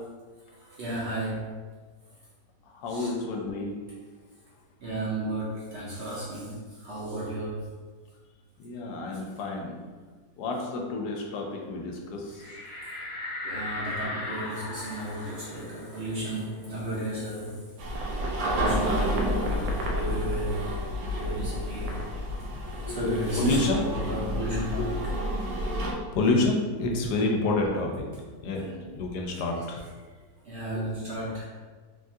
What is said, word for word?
Yeah, hi. How is one doing? Yeah, I'm good. Thanks for asking. How about you? Yeah, I'm fine. What's the today's topic we discuss? Yeah, the topic we are discussing about is like pollution nowadays. Uh, pollution everywhere in every city. So we discuss about Pollution? uh, pollution topic. Pollution? It's very important topic. Yeah, you can start. Yeah, I will start.